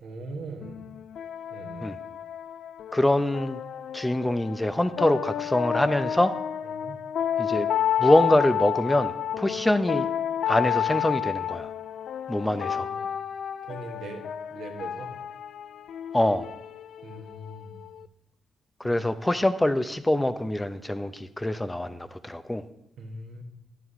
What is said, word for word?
음. 음. 그런 주인공이 이제 헌터로 각성을 하면서 이제 무언가를 먹으면 포션이 안에서 생성이 되는 거야. 몸 안에서. 본인 내, 랩에서? 어. 음. 그래서 포션빨로 씹어먹음이라는 제목이 그래서 나왔나 보더라고.